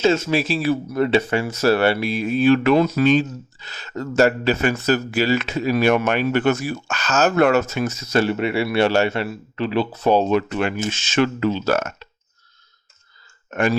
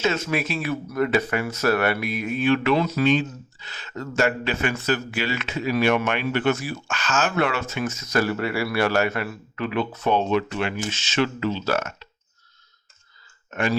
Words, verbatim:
is making you defensive, and you, you don't need that defensive guilt in your mind, because you have a lot of things to celebrate in your life and to look forward to, and you should do that. And